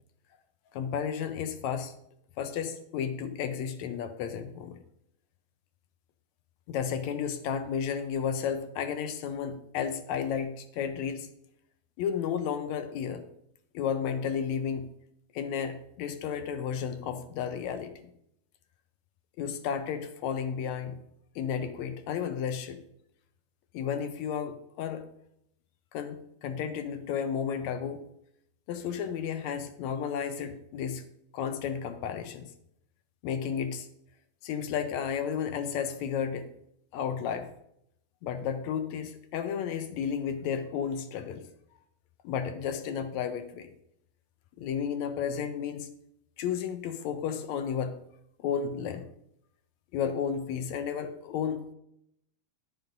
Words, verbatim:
Comparison is fast, fastest way to exist in the present moment. The second you start measuring yourself against someone else's highlighted reels, you no longer hear. You are mentally living in a distorted version of the reality. You started falling behind, inadequate, or even rushed. Even if you are, are con- content in to a moment ago, the social media has normalized these constant comparisons, making it seems like uh, everyone else has figured out life. But the truth is, everyone is dealing with their own struggles, but just in a private way. Living in the present means choosing to focus on your own lane, your own peace, and your own